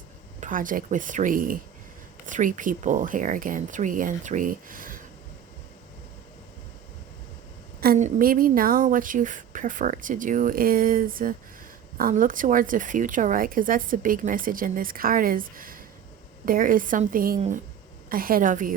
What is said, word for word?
project with three, three people here again, three and three. And maybe now what you prefer to do is um, look towards the future, right? Because that's the big message in this card is there is something ahead of you.